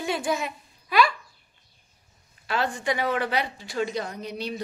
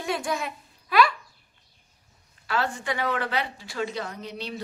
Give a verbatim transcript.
ले जा है हैं आज इतना बड़ा बैर छोड़ के आएंगे नीम